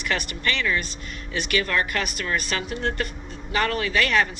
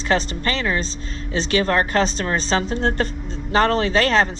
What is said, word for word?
Custom Painters is give our customers something that the not only they haven't